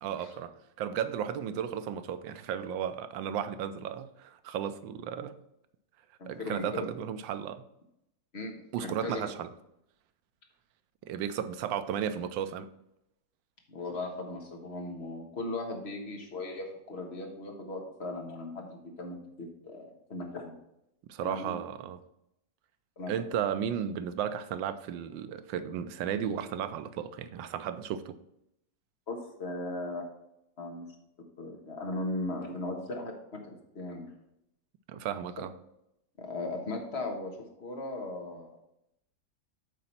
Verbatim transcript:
اه اه بصراحه كانوا بجد لوحدهم ينزلوا خلاص الماتشات يعني فاهم اللي هو انا لوحدي بنزل اخلص ال... كانت ربنا ساعتها بجد يقدر. ملهمش حل اه مم. وسكورات ملهاش اعتزل. حل. بيكسب بسبعه وثمانيه في الماتشات فاهم. هو بقى خد نصيبهم، وكل واحد بيجي شوية في الكورة ديت وياخد وقت فعلا، يعني محدش بيكمل كتير في مكانه. بصراحه يعني آه. أنا انت مين بالنسبه لك احسن لاعب في ال... في السنه دي واحسن لاعب على الاطلاق يعني احسن حد شفته؟ بص، آه، أنا مش يعني أنا من من عشاق حاجة اسمها كريستيانو. فاهمك اه. آه، أتمتع وأشوف كورة